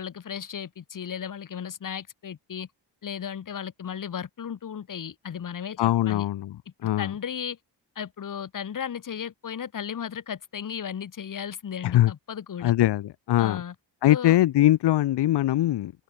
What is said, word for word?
వాళ్ళకి ఫ్రెష్ చేపిచ్చి, లేదా వాళ్ళకేమైనా స్నాక్స్ పెట్టి, లేదు అంటే వాళ్ళకి మళ్ళీ వర్కులుంటూ ఉంటాయి. అది మనమే చెప్పాలి. అవునవును. ఇప్పుడు ఆ! తండ్రి ఆహ్, ఇప్పుడు తండ్రి అన్ని చేయకపోయినా తల్లి మాత్రం ఖచ్చితంగా ఇవన్నీ చేయాల్సిందే అండి. తప్పదు కూడా. అదే. అదే. ఆ! ఆ! సో అయితే దీంట్లో అండి మనం